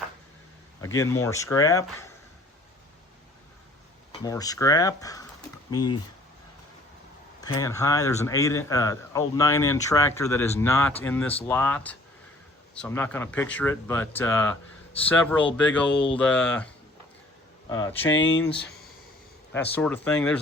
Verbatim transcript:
Again, more scrap. More scrap. Let me pan high. There's an eight, uh, old nine N tractor that is not in this lot, so I'm not going to picture it, but uh, several big old uh, uh, chains, that sort of thing. There's